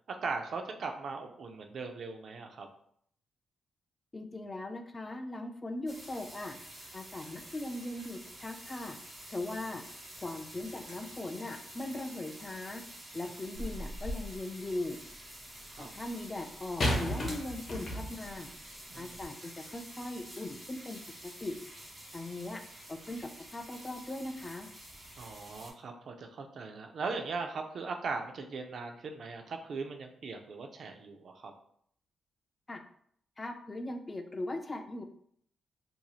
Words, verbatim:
อากาศเขาจะกลับมาอบอุ่นเหมือนเดิมเร็วไหมอะครับจริงๆแล้วนะคะหลังฝนหยุดตกอ่ะอากาศมักจะยังเย็นอยู่สักพักค่ะเพราะว่าความชื้นจากน้ำฝนอ่ะมันระเหยช้าและพื้นดินอ่ะก็ยังเย็นอยู่แต่ถ้ามีแดดออกหรือว่ามีลมอุ่นพัดมาอากาศจึงจะค่อยๆอุ่นขึ้นเป็นปกติทั้งนี้อะก็ขึ้นกับสภาพรอบๆด้วยนะคะ อ๋อครับพอจะเข้าใจแล้วแล้วอย่างเงี้ยครับคืออากาศมันจะเย็นนานขึ้นไหมอะถ้าพื้นมันยังเปียกหรือว่าแฉะอยู่อะครับค่ะถ้าพื้นยังเปียกหรือว่าแฉะอยู่